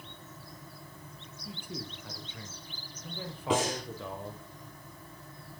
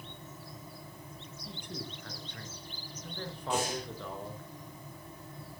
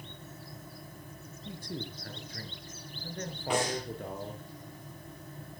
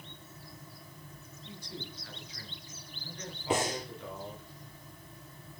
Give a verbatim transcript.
He too had a drink, and then followed the dog.